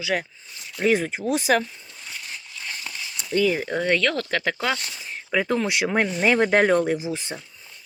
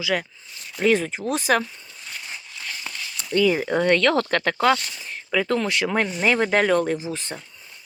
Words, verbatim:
вже лізуть вуса. І ягодка така, при тому, що ми не видаляли вуса.